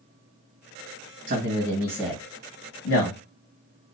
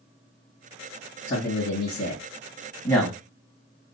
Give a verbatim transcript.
Something within me said, "No."